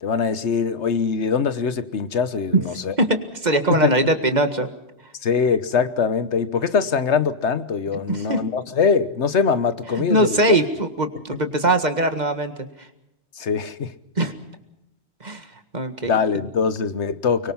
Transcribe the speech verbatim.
Te van a decir, oye, ¿de dónde salió ese pinchazo? Y no sé. Serías como la narita de Pinocho. Sí, exactamente. ¿Y por qué estás sangrando tanto? Yo no, no sé, no sé, mamá, tu comida es No sé, deliciosa. y pu- pu- pu- empezás a sangrar nuevamente. Sí. Ok. Dale, entonces me toca.